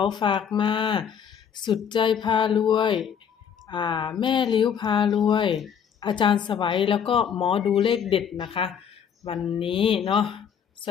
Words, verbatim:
เอาฝากมาสุดใจพารวยอ่าแม่ลิ้วพารวยอาจารย์สวัยแล้วก็หมอดูเลขเด็ดนะคะวันนี้เนาะ